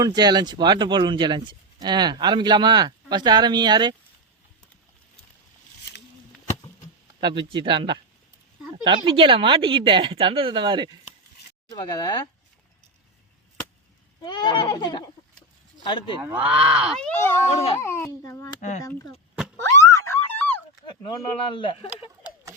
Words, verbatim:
Challenge, water balloon challenge. ஆரம்பிக்கலாமா? First ஆரம்பி. யாரு? தப்பிச்சுட்டான்டா. தப்பிக்கல, மாட்டிக்கிட்ட. சந்தோஷத்தை பாரு. பார்க்காத. அடுத்து நோ நோலாம் இல்ல.